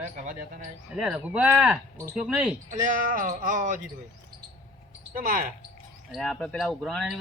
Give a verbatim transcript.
કરવા દેતા નહીં. અલ્યા રઘુબા ઓળખ્યો કે નહીં? અલ્યા આવો જીતુભાઈ કેમ આયા? અરે આપણે પેલા ઉઘરાણાની